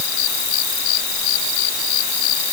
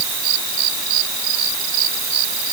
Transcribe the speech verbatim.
(no speech)